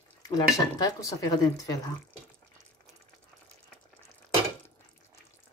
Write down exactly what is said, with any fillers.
ولا عشر دقائق وصافي غادي نطفي لها.